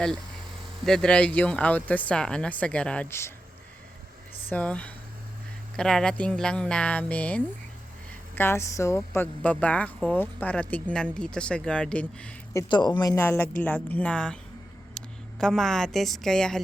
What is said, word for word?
de-drive yung auto sa ano sa garage. So kararating lang namin. Kaso pagbaba ko para tignan dito sa garden, ito oh, may nalaglag na kamatis kaya